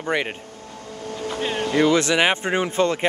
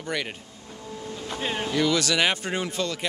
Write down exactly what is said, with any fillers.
It was an afternoon full of